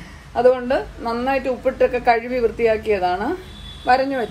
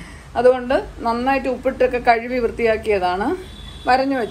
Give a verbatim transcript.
അതുകൊണ്ട് നന്നായിട്ട് ഉപ്പിട്ടൊക്കെ കഴുകി വൃത്തിയാക്കിയതാണ്. വരഞ്ഞു